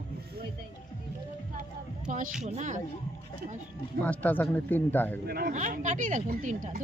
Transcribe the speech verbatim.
পাঁচশো না পাঁচটা থাকলে তিনটা কাটিয়ে দেখুন তিনটা